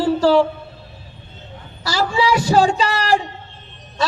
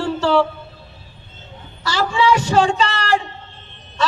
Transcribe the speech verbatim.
কিন্তু আপনার সরকার